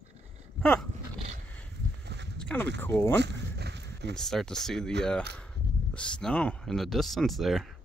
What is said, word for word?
Huh. It's kind of a cool one. You can start to see the, uh, the snow in the distance there.